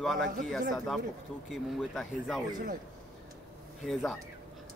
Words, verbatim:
والا کی اسادا پختو کی مونږ ته هیزا وایي هیزا